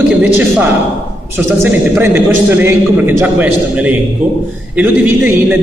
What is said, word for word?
che invece fa, sostanzialmente prende questo elenco, perché già questo è un elenco, e lo divide in